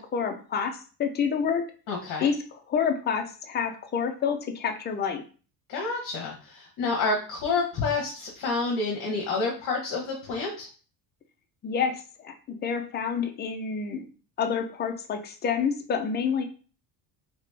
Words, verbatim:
chloroplasts that do the work. Okay. These chloroplasts have chlorophyll to capture light. Gotcha. Now, are chloroplasts found in any other parts of the plant? Yes, they're found in other parts like stems, but mainly